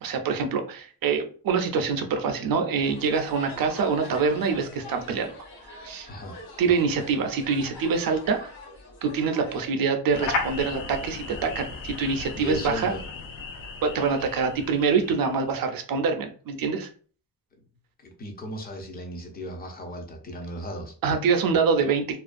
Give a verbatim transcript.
O sea, por ejemplo, eh, una situación súper fácil, ¿no? Eh, llegas a una casa, a una taberna y ves que están peleando. Ajá. Tira iniciativa. Si tu iniciativa es alta, tú tienes la posibilidad de responder al ataque si te atacan. Si tu iniciativa es baja, te van a atacar a ti primero y tú nada más vas a responderme, ¿me entiendes? ¿Y cómo sabes si la iniciativa es baja o alta? Tirando los dados. Ajá, tiras un dado de veinte